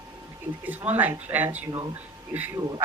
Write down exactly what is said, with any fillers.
It, it's more like threat, you know, if you